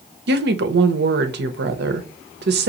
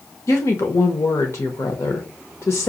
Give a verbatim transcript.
Give me but one word, dear brother, to say